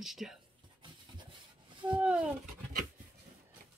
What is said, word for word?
Oh.